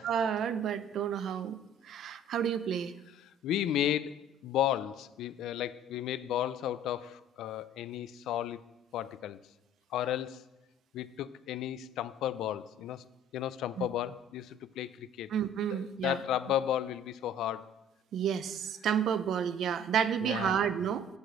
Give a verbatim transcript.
Heard, but don't know how. How do you play? We made balls. We uh, like we made balls out of uh, any solid particles, or else we took any stumper balls. You know, s- you know stumper ball. We used to play cricket. Th- Mm-mm, That yeah. rubber ball will be so hard. Yes, stumper ball. Yeah, that will be Yeah, hard, no?